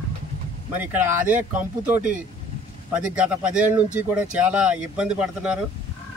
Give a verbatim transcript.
మరి ఇక్కడ అదే కంపుతోటి పది గత పదేళ్ళ నుంచి కూడా చాలా ఇబ్బంది పడుతున్నారు.